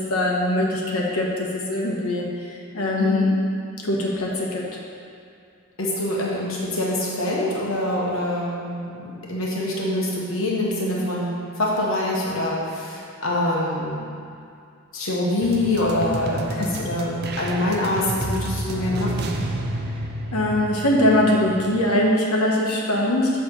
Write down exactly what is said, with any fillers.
da 'ne Möglichkeit gibt, dass es irgendwie, ähm, Mhm. gute Plätze gibt. Bist du, ähm, 'n spezielles Feld oder oder, hm, in welche Richtung willst du gehen im Sinne von Fachbereich oder, ähm, Chirurgie oder hast du da Allgemeinarzt? Was möchtest du gerne machen? Ähm, ich finde Dermatologie eigentlich relativ spannend.